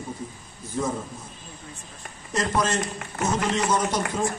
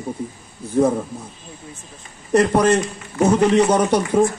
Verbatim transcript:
জিয়াউর রহমান। এরপরে বহুদলীয় গণতন্ত্র